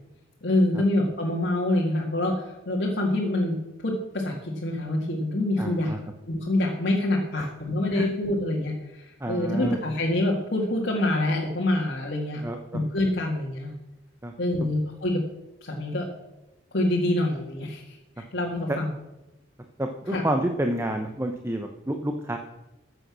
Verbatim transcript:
เออ ครก็ับ มีแบบความเมาท์ ๆ อะไรอย่างเงี้ยค่ะ เพราะเรา เราด้วยความที่มันพูดภาษาอังกฤษ ใช่ไหมคะ บางทีมันก็มีคำหยอาา บ ครับ คำหยาบไม่ถนัดปาก ผมก็ไม่ได้พูด อะไรอย่างเงี้ย อเออ ถ้าเป็นภาษาา ไทยนี่แบบพูด ๆ ก็มาแล้ว เดี๋ยวก็มา อะไรอย่างเงี้ย คเรหมืับ ๆ อนเพื่อนกัน อะไรอย่างเงี้ยค่ะ ครับ เออ พอคุยกับสามีก็คุยดี ๆ หน่อย อะไรอย่างเงี้ย ครับ เล่าให้เขแาต่ ฟัง ครับ แต่ด้คว่ยความะ ที่เป็นงานบางทีแบบลูก ลูกค้า